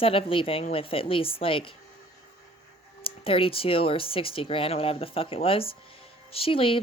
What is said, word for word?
instead of leaving with at least like thirty-two or sixty grand or whatever the fuck it was, she leaves